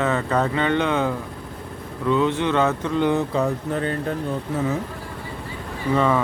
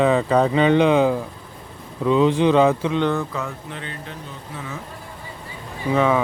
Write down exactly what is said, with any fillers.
కాకినాడలో రోజు రాత్రులు కాలుతున్నారు ఏంటని చూస్తున్నాను. ఇంకా